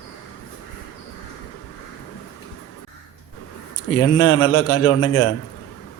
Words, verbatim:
எண்ணெய் நல்லா காஞ்ச உடனேங்க